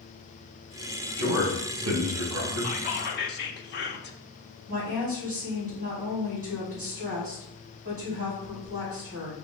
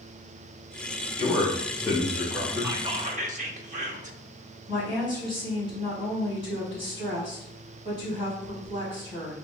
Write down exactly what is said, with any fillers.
Sure, said Mister Crawford. I thought this ain't food. My answer seemed not only to have distressed, but to have perplexed her.